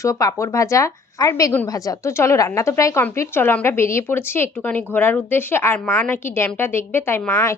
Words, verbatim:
পাঁপড় ভাজা আর বেগুন ভাজা। তো চলো রান্না তো প্রায় কমপ্লিট, চলো আমরা বেরিয়ে পড়েছি একটুখানি ঘোরার উদ্দেশ্যে। আর মা নাকি ড্যামটা দেখবে, তাই মা